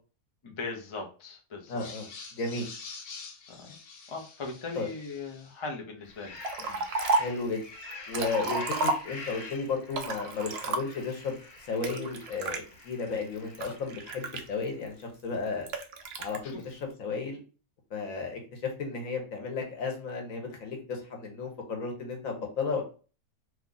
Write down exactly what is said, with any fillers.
بالضبط، آه، بالضبط. آه، جميل. ف آه، طيب. فبالتالي حَل بالنسبة لي. إمم. حلو جدًا. و وفكرة أنت قُلت لي برضه ما ما بتحاولش تشرب سوايل آآ كتيرة باقي اليوم، أنت أصلًا بتحب السوايل؟ يعني شخص بقى على طول بتشرب سوايل، فاكتشفت إن هي بتعمل لك أزمة، إن هي بتخلّيك تصحى من النوم، فقررت إن أنت هتبطّلها؟